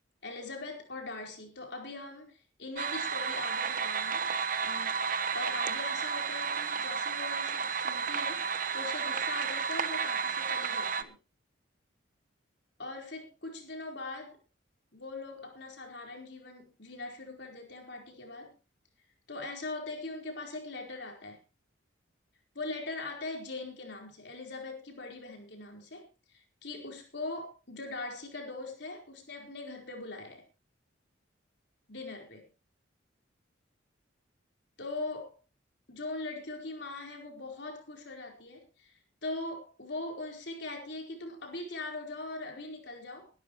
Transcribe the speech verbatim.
Elizabeth और Darcy. तो अभी हम इन्हीं की स्टोरी आगे बताएंगे। और आगे ऐसा होता है कि जैसे वो सुनती है तो उसे गुस्सा आ जाता है और वो काफ़ी से चली जाती है। और फिर कुछ दिनों बाद वो लोग अपना साधारण जीवन जीना शुरू कर देते हैं पार्टी के बाद। तो ऐसा होता है कि उनके पास एक लेटर आता है। वो लेटर आता है जेन के नाम से, एलिजाबेथ की बड़ी बहन के नाम से, कि उसको जो डार्सी का दोस्त है उसने अपने घर पे बुलाया है डिनर पे। तो जो लड़कियों की माँ है वो बहुत खुश हो जाती है। तो वो उससे कहती है कि तुम अभी तैयार हो जाओ और अभी निकल जाओ,